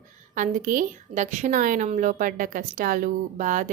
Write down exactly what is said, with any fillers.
అందుకే దక్షిణాయనంలో పడ్డ కష్టాలు బాధ